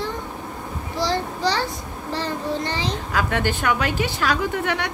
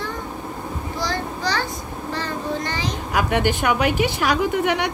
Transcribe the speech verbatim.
আপনাদের সবাইকে স্বাগত জানাচ্ছি।